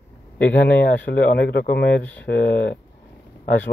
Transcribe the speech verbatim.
এখানে আসলে অনেক রকমের